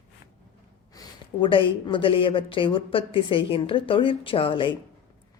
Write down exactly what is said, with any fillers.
உடை முதலியவற்றை உற்பத்தி செய்கின்ற தொழிற்சாலை.